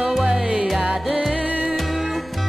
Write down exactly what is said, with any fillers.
the way I do.